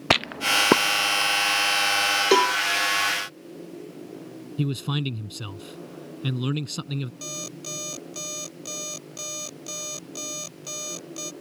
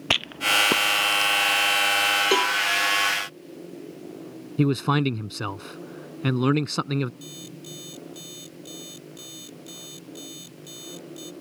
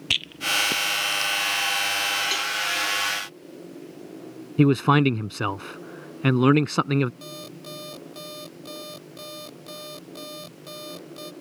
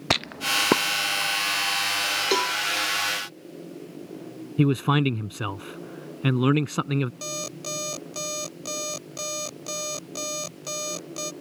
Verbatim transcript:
He was finding himself and learning something of